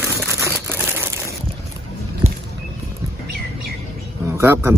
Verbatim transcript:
ครับ